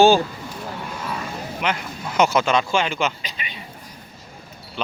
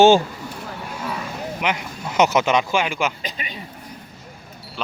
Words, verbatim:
โอ้มาเข้าเข้าตลาดควายดีกว่า